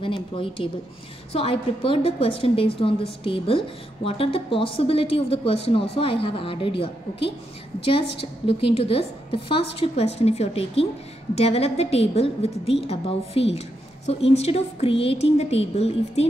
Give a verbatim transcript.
an employee table. So I prepared the question based on this table. What are the possibility of the question also I have added here. Okay, just look into this. The first question, if you're taking, develop the table with the above field. So instead of creating the table, if they